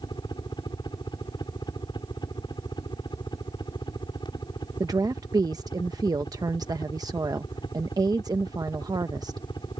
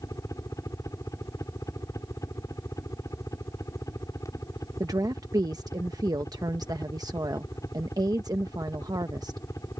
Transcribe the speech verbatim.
The draft beast in the field turns the heavy soil and aids in the final harvest.